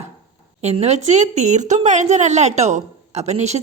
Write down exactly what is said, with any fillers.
എന്ന് വെച്ച് തീർത്തും പഴഞ്ചനല്ല കേട്ടോ. അപ്പം നിഷ